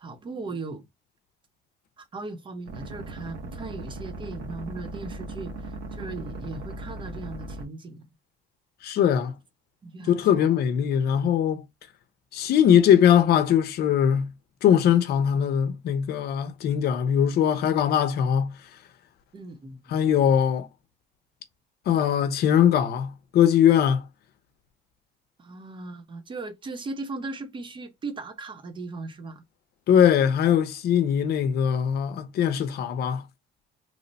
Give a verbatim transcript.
跑步我有好有画面感，就是看看有一些电影啊或者电视剧，就是也会看到这样的情景，是呀，我觉得就特别还挺好。美丽。然后悉尼这边的话，就是众生长谈的那个景点儿，比如说海港大桥，嗯嗯还有呃情人港、歌剧院。啊，就这些地方都是必须必打卡的地方，是吧？对，还有悉尼那个电视塔吧。